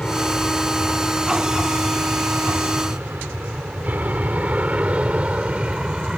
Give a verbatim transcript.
(no speech)